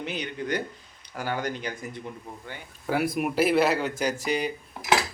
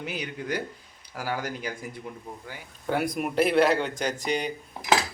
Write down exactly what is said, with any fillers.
இருக்குது, அதனால தான் இன்றைக்கி அதை செஞ்சு கொண்டு போகிறேன். ஃப்ரெண்ட்ஸ், முட்டையை வேக வச்சாச்சு.